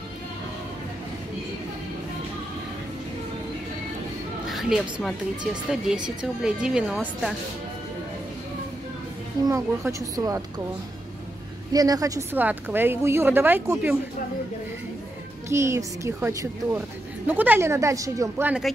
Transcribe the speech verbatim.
Хлеб, смотрите, сто десять рублей, девяносто. Не могу, я хочу сладкого. Лена, я хочу сладкого. Я говорю, Юра, давай купим. Киевский хочу торт. Ну куда, Лена, дальше идем? Планы какие?